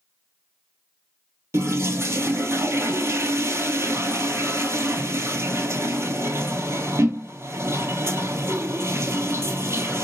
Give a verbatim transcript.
(no speech)